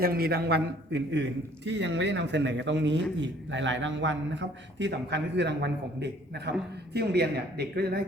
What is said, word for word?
ยังมีรางวัลอื่นๆที่ยังไม่ได้นำเสนอตรงนี้อีกหลายๆรางวัลนะครับที่สำคัญก็คือรางวัลของเด็กนะครับที่โรงเรียนเนี่ยเด็กก็จะได้